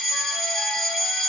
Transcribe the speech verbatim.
(no speech)